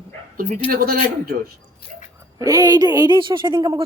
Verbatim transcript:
তো মিটিংয়ে কোথায় যাই করিস? এইটা এইটাই সেদিনকে আমাকে